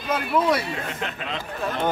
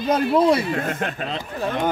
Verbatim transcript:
Bloody boy!